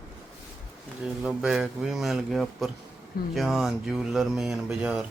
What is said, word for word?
ਜੇ ਲੋ ਬੈਗ ਵੀ ਮਿਲ ਗਿਆ ਉੱਪਰ ਚਾਨ ਜੂਲਰ ਮੇਨ ਬਾਜ਼ਾਰ।